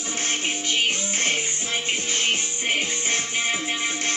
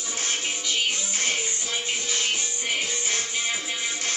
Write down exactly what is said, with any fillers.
Mac and cheese sticks, like a cheese sticks.